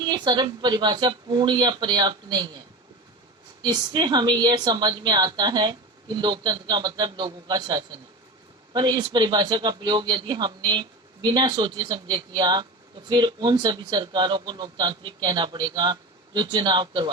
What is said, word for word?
ये सर्व परिभाषा पूर्ण या पर्याप्त नहीं है। इससे हमें यह समझ में आता है कि लोकतंत्र का मतलब लोगों का शासन है, पर इस परिभाषा का प्रयोग यदि हमने बिना सोचे समझे किया तो फिर उन सभी सरकारों को लोकतांत्रिक कहना पड़ेगा जो चुनाव करवा